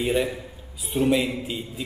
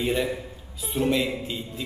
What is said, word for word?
strumenti di